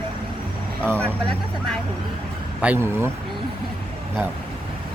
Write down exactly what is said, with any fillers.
อ๋อไปแล้วก็สบายหูดีไปหูครับ